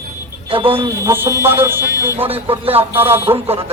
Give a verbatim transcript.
এবং মুসলমানের শত্রু মনে করলে আপনারা ভুল করবেন।